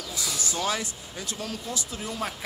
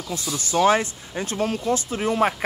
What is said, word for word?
construções. A gente vamos construir uma